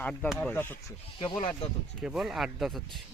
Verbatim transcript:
আট দাঁত বয়স হচ্ছে, কেবল আট দাঁত হচ্ছে, কেবল আট দাঁত হচ্ছে।